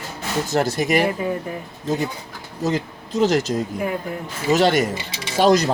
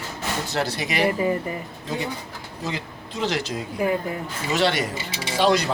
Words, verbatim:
벨트 자리 세 개. 네네네. 여기 여기 뚫어져 있죠 여기. 네네. 요 자리에요. 싸우지 마.